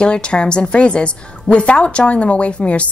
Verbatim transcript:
terms and phrases without drawing them away from yourself.